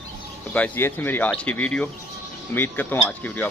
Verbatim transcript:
तो गाइस ये थी मेरी आज की वीडियो। उम्मीद करता हूँ आज की वीडियो